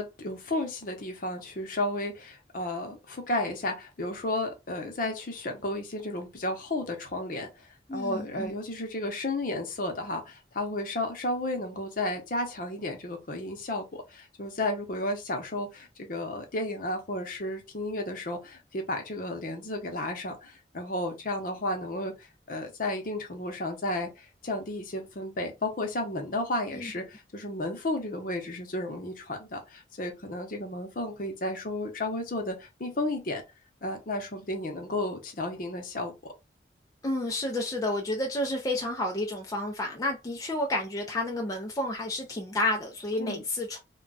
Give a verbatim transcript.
有缝隙的地方去稍微呃覆盖一下，比如说呃再去选购一些这种比较厚的窗帘。然后呃，尤其是这个深颜色的哈，它会稍稍微能够再加强一点这个隔音效果。就是在如果要享受这个电影啊，或者是听音乐的时候，可以把这个帘子给拉上，然后这样的话能够呃在一定程度上再降低一些分贝。包括像门的话也是，就是门缝这个位置是最容易传的，所以可能这个门缝可以再稍稍微做的密封一点，啊、呃，那说不定也能够起到一定的效果。嗯，是的，是的，我觉得这是非常好的一种方法。那的确，我感觉它那个门缝还是挺大的，所以每次